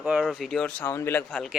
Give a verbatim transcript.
ভিডিঅ'ৰ চাউণ্ডবিলাক ভালকৈ